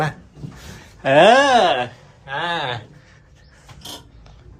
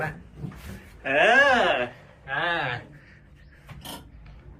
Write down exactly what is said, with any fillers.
เอออ่า